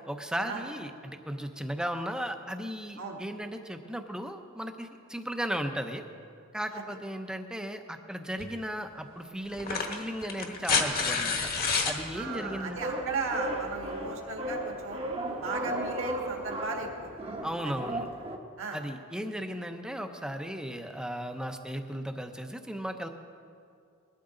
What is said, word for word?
ఒకసారి అంటే కొంచెం చిన్నగా ఉన్నా అది అవును. ఏంటంటే చెప్పినప్పుడు మనకి సింపుల్‌గానే ఉంటది. అదే. కాకపోతే ఏంటంటే అక్కడ జరిగిన అప్పుడు ఫీల్ అయిన ఫీలింగ్ అనేది చాలా ఎక్కువనమాట. అది ఆ! ఏం అది జరిగిందంటే అక్కడ మనం ఎమోషనల్‌గా కొంచెం బాగా ఫీలయిన సందర్భాలెక్కువ. అది. అవునవును. ఆ! అది ఏం జరిగిందంటే ఒకసారి ఆహ్, నా స్నేహితులతో కలిసేసి సినిమాకెళ్